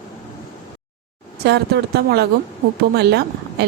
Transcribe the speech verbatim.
ചേർത്ത് കൊടുത്ത മുളകും ഉപ്പുമെല്ലാം